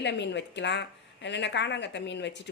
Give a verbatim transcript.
மீன் வைக்கலாம், இல்லைன்னா காணாங்கத்தை மீன் வச்சுட்டு